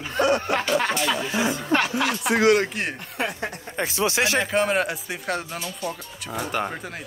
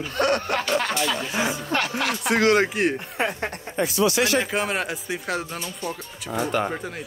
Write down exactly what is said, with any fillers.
Aí, deixa assim. Segura aqui. É que se você... A minha câmera, você tem que ficar dando um foco, tipo, ah, tá. apertando aí.